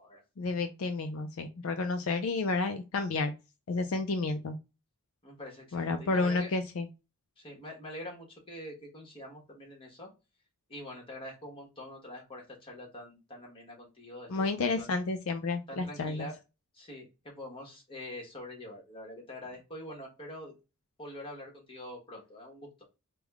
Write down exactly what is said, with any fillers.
De victim mismo, sí. Reconocer y, ¿verdad? Y cambiar ese sentimiento, Me parece ¿verdad? excelente. Y Por la verdad uno que que sí. sí, me, me alegra mucho que, que coincidamos también en eso. Y bueno, te agradezco un montón otra vez por esta charla tan, tan amena contigo, esta Muy conversación interesante siempre tan las tranquila, charlas. sí, que podemos eh, sobrellevar. La verdad que te agradezco y bueno, espero volver a hablar contigo pronto, ¿eh? Un gusto.